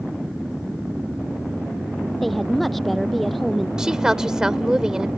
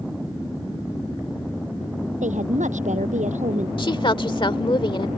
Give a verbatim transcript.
They had much better be at home and... She felt herself moving in an